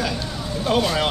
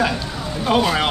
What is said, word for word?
哎，你到后排哦。